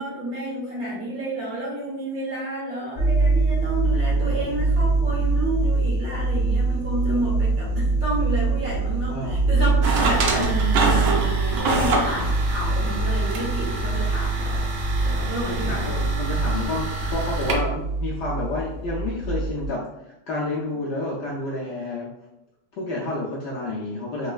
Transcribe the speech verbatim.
คุณแม่อยู่ขนาดนี้เลยเหรอแล้วยูมีเวลาเหรอในการที่จะต้องดูแลตัวเองและครอบครัวยูลูกยูอีกละอะไรอย่างเงี้ยมันคงจะหมดไปกับต้องดูแลผู้ใหญ่มั้งเนาะคือเขามีความแบบว่ายังไม่เคยชินกับการเลี้ยงดูแล้วกับการดูแลผู้แก่เฒ่าหรือคนชราอย่างนี้เขาก็เลย